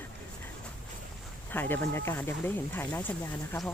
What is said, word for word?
ถ่ายแต่บรรยากาศยังไม่ได้เห็นถ่ายหน้าชัญญานะคะเพราะ